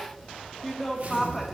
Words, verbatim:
You know Papa